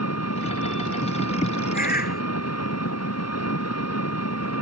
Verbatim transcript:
(no speech)